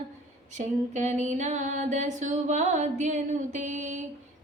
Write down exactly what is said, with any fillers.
ಶಂಖನಿನಾದ ಸುವಾದ್ಯನುತೆ